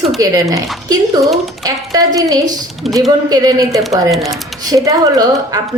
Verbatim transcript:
কেড়ে নেয়, কিন্তু একটা জিনিস জীবন কেড়ে নিতে পারে না, সেটা হলো আপনার